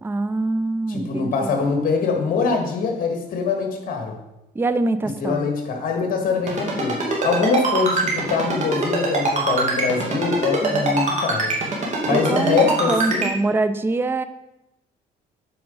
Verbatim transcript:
Ah, tipo, não passava no perrengue, não. Moradia era extremamente caro. E a alimentação? Extremamente caro. A alimentação era bem tranquila. Algumas coisas, tipo, carne de bovina, que não fala do Brasil, era muito caro. Mas o resto... Moradia...